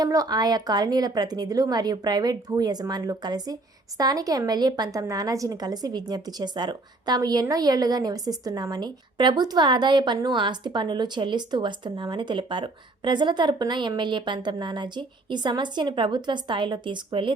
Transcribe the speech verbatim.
సమయంలో ఆయా కాలనీల ప్రతినిధులు మరియు ప్రైవేట్ భూ యజమానులు కలిసి స్థానిక ఎమ్మెల్యే పంతం నానాజీని కలిసి విజ్ఞప్తి చేశారు. తాము ఎన్నో ఏళ్లుగా నివసిస్తున్నామని, ప్రభుత్వ ఆదాయ పన్ను, ఆస్తి పన్నులు చెల్లిస్తూ వస్తున్నామని తెలిపారు. ప్రజల తరపున ఎమ్మెల్యే పంతం నానాజీ ఈ సమస్యను ప్రభుత్వ స్థాయిలో తీసుకువెళ్లి